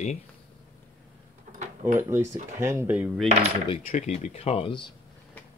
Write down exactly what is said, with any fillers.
or at least it can be reasonably tricky, because